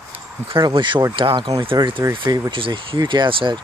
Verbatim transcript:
Incredibly short dock, only thirty-three feet, which is a huge asset